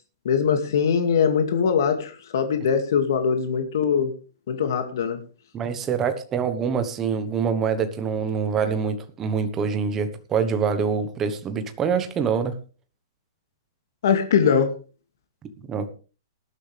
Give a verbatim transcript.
Mesmo assim, é muito volátil, sobe e desce os valores muito, muito rápido, né? Mas será que tem alguma, assim, alguma moeda que não, não vale muito, muito hoje em dia que pode valer o preço do Bitcoin? Eu acho que não, né? Acho que não. Não.